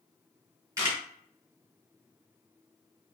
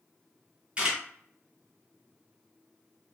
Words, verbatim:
(no speech)